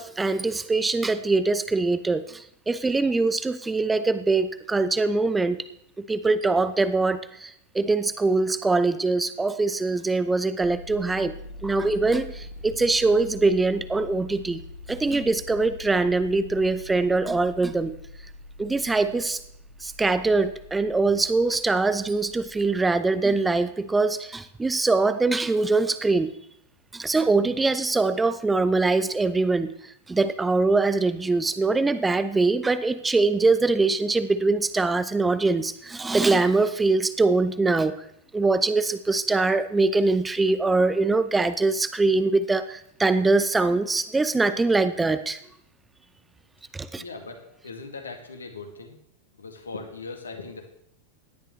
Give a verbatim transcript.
anticipation the theaters created. A film used to feel like a big culture movement. People talked about it in schools, colleges, offices. There was a collective hype. Now, even it's a show is brilliant on O T T. I think you discover it randomly through a friend or algorithm. This hype is scattered, and also stars used to feel rather than live because you saw them huge on screen. So O T T has a sort of normalized everyone. That aura has reduced, not in a bad way, but it changes the relationship between stars and audience. The glamour feels toned now. Watching a superstar make an entry or you know gadget screen with the thunder sounds, there's nothing like that. Yeah, but isn't that actually a good thing? Because for years, I think that